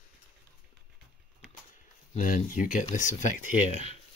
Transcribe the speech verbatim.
then you get this effect here.